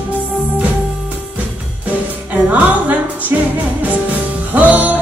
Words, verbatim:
and all that jazz.